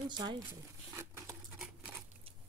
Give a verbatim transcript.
Não sai, gente.